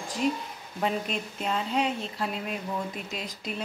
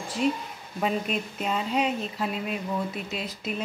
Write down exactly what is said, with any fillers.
सब्जी बन के तैयार है। ये खाने में बहुत ही टेस्टी